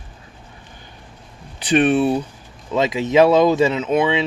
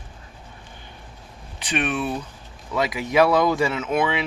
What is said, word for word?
to like a yellow, then an orange.